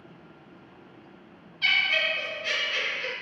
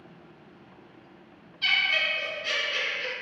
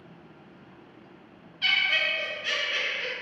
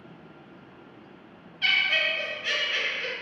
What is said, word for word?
(no speech)